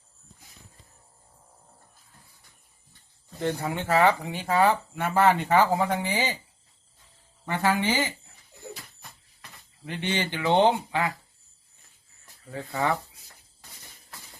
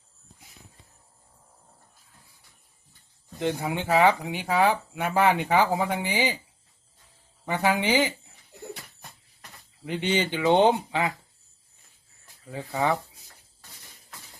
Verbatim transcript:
เดินทางนี้ครับทางนี้ครับหน้าบ้านนี่ครับออกมาทางนี้มาทางนี้ดีๆจะล้มอ่ะเลยครับ